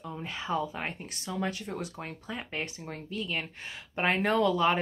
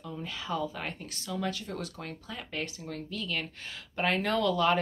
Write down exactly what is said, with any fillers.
own health, and I think so much of it was going plant-based and going vegan, but I know a lot of